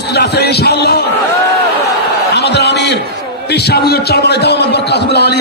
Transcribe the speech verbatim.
আছে ইনশাআল্লাহ। আমাদের আমির পীর সাহেব হুজুর চরমনাই দাওয়াত বরকাতুল আলী